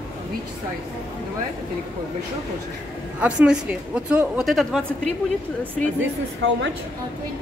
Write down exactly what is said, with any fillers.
Вич сайз. Давай этот или какой? Большой хочешь? А в смысле? Вот, вот это двадцать три будет средний? This is how much?